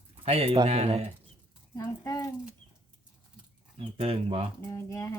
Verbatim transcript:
ใครอยู่หน้าเลยน้องเติ้งน้องเติ้งบ่เดี๋ยวเดี๋ยว